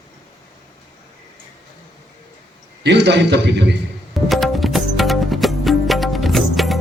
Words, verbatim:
ಎಲ್ಲಿ ದಾರಿ ತಪ್ಪಿದ್ದೀವಿ?